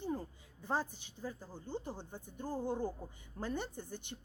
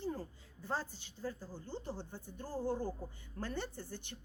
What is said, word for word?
двадцять четвертого лютого двадцять другого року мене це зачепило.